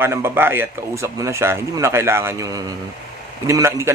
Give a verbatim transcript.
ka ng babae at kausap mo na siya, hindi mo na kailangan yung hindi mo na hindi ka